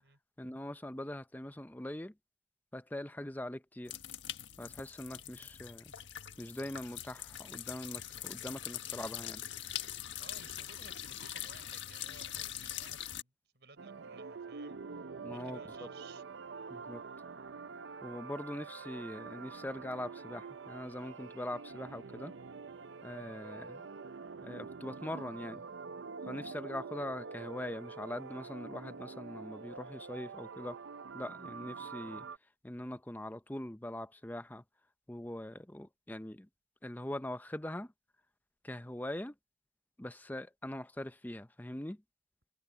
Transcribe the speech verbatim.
ان هو مثلا البدل هتلاقيه مثلا قليل، فهتلاقي الحجز عليه كتير، فهتحس انك مش مش دايما متاح قدام انك قدامك انك تلعبها يعني. اه مش موجودة غير بلاي ستيشن واحد، يعني هو بلاي ستيشن واحد في بلادنا كلنا، فاهم؟ ما غير هو كده بالظبط. مفيش. بالظبط. وبرضه نفسي نفسي ارجع العب سباحة، يعني انا زمان كنت بلعب سباحة وكده. آه، آه، كنت بتمرن يعني، فنفسي ارجع اخدها كهواية، مش على قد مثلا الواحد مثلا لما بيروح يصيف او كده. لا يعني نفسي ان انا اكون على طول بلعب سباحة، ويعني اللي هو انا واخدها كهواية، بس انا محترف فيها، فاهمني؟